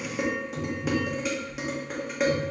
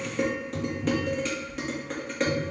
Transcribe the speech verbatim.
(no speech)